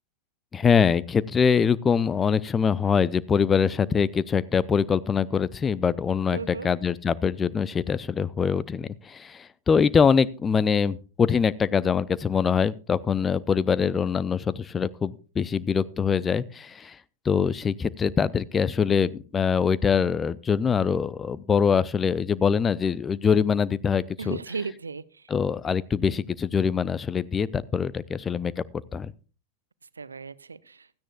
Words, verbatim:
হ্যাঁ, এক্ষেত্রে এরকম অনেক সময় হয় যে পরিবারের সাথে কিছু একটা পরিকল্পনা করেছি বাট অন্য একটা কাজের চাপের জন্য সেটা আসলে হয়ে ওঠেনি। তো এইটা অনেক মানে কঠিন একটা কাজ আমার কাছে মনে হয়। তখন আ পরিবারের অন্যান্য সদস্যরা খুব বেশি বিরক্ত হয়ে যায়। তো সেই ক্ষেত্রে তাদেরকে আসলে আ ওইটার জন্য আরো বড় আসলে ওই যে বলে না যে জরিমানা দিতে হয় কিছু। জি, জি। তো আরেকটু বেশি কিছু জরিমানা আসলে দিয়ে তারপরে ওটাকে আসলে মেকআপ করতে হয়। বুঝতে পেরেছি।